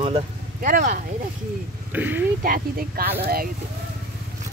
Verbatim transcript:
ल केरे भा हे देखि टाकी त कालो आएको थियो